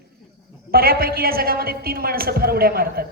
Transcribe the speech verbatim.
बऱ्यापैकी या जगामध्ये तीन माणसं फार उड्या मारतात.